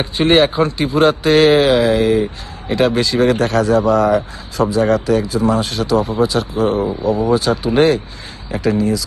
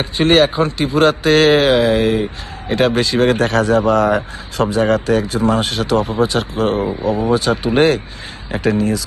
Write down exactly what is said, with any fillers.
actually এখন ত্রিপুরাতে এটা বেশিরভাগে দেখা যায় বা সব জায়গাতে একজন মানুষের সাথে অপপ্রচার অপপ্রচার তুলে একটা নিউজ